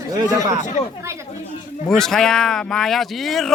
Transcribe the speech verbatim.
मोसाया माया जि